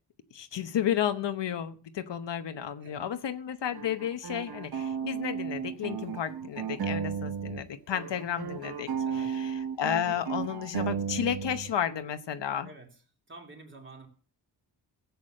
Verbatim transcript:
Hi kimse beni anlamıyor. Bir tek onlar beni anlıyor ama senin mesela dediğin şey, hani, biz ne dinledik? Linkin Park dinledik, Evanescence dinledik, Pentagram dinledik. Eee, onun dışında bak Çilekeş vardı mesela. Evet, tam benim zamanım.